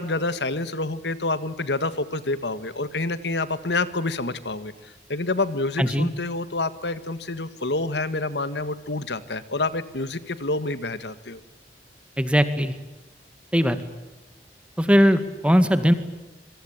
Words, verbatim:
ज़्यादा साइलेंस रहोगे तो आप उन पे ज़्यादा फ़ोकस दे पाओगे और कहीं न कहीं आप अपने आप को भी समझ पाओगे। लेकिन जब आप हाँ म्यूज़िक जी। सुनते हो तो आपका एकदम से जो फ़्लो है, मेरा मानना है वो टूट जाता है और आप एक म्यूज़िक के फ़्लो में ही बह जाते हो। एग्ज़ैक्टली, सही बात है। तो फिर कौन-सा दिन